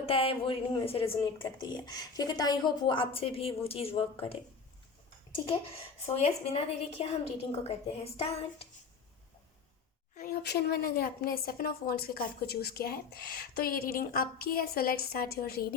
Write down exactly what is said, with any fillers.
होता है वो रीडिंग में से रेजोनेट करती है, ठीक है। तो आई होप वो आपसे भी वो चीज़ वर्क करे, ठीक है। सो यस, बिना देरी के हम रीडिंग को करते हैं स्टार्ट। हाँ, ऑप्शन वन, अगर आपने सेवन ऑफ वॉन्ड्स के कार्ड को चूज़ किया है तो ये रीडिंग आपकी है। So let's start your reading.